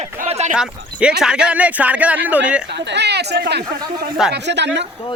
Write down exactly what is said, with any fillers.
एक सारखे एक सारखे दोन्ही